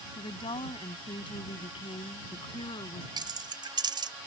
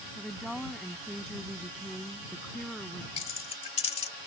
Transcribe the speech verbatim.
For the duller and fainter we became, the clearer was